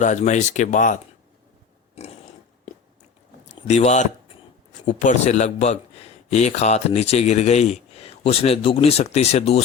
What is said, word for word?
आजमाइश के बाद दीवार ऊपर से लगभग एक हाथ नीचे गिर गई। उसने दुगनी शक्ति से दूसरे